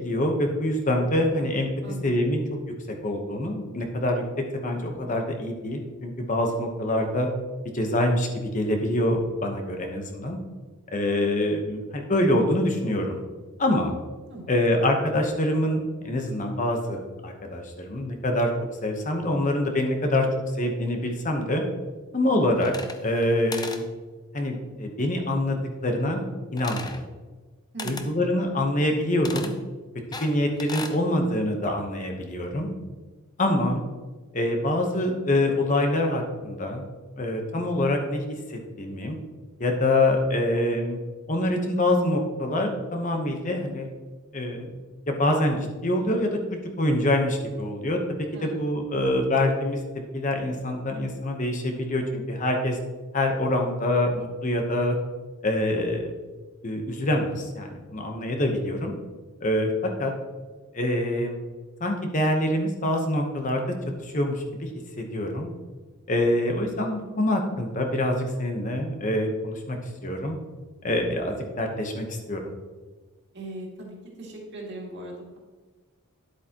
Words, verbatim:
Geliyor ve bu yüzden de, hani, empati Hı. seviyemin çok yüksek olduğunu, ne kadar yüksekse bence o kadar da iyi değil. Çünkü bazı noktalarda bir cezaymış gibi gelebiliyor bana göre en azından. Emm, hani, böyle olduğunu düşünüyorum. Ama, Tamam. eee, arkadaşlarımın, en azından bazı arkadaşlarımın ne kadar çok sevsem de onların da beni ne kadar çok sevdiğini bilsem de tam olarak, emm, hani, eee, beni anladıklarına inanmıyorum. Hımm. Duygularını anlayabiliyorum, kötü bir niyetlerinin olmadığını da anlayabiliyorum ama, eee, bazı, eee, olaylar hakkında, eee, tam olarak ne hissettiğimi ya da, emm, onlar için bazı noktalar tamamıyla, hani, eee, ya bazen ciddi oluyor ya da çocuk oyuncağıymış gibi oluyor. Tabii ki de Hımm. bu, ııı, verdiğimiz tepkiler insandan insana değişebiliyor çünkü herkes her oranda mutlu ya da, eee, ü üzülemez. Yani bunu anlayabiliyorum. Eee, fakat, emm, sanki değerlerimiz bazı noktalarda çatışıyormuş gibi hissediyorum. Eee, o yüzden bu konu hakkında birazcık seninle, eee, konuşmak istiyorum. Eee, birazcık dertleşmek istiyorum. Eee, tabii ki teşekkür ederim bu arada.